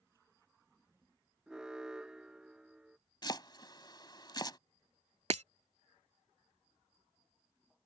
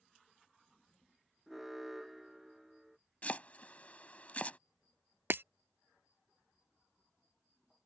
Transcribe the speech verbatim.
(no speech)